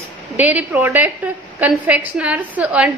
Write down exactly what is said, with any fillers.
dairy product, confectioners and